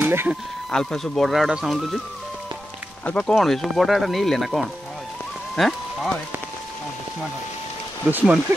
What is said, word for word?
alpha सब बड़ा sound होची अल्फा कौन है सब बड़ा नहीं लेना कौन हैं हां दुश्मन दुश्मन